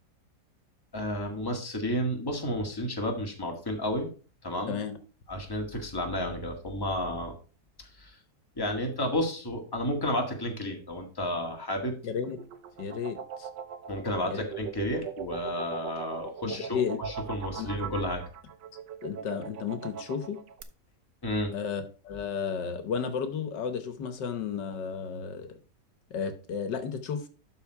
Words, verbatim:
آه ممثلين، بصوا ممثلين شباب مش معروفين قوي. تمام. تمام. عشان نتفليكس اللي عاملاها يعني كده فهم. يعني انت بص، انا ممكن ابعت لك لينك ليه لو انت حابب. يا ريت يا ريت. ممكن ابعت لك لينك ليه وخش شوف، ايه خش شوف الممثلين وكل حاجه. انت انت ممكن تشوفه. امم آه آه وانا برضو اقعد اشوف مثلا. آه آه آه لا انت تشوف